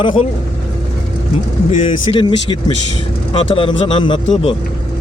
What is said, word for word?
Karakol e, silinmiş gitmiş. Atalarımızın anlattığı bu.